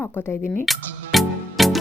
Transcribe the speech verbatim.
ಹಾಕೋತಾ ಇದ್ದೀನಿ.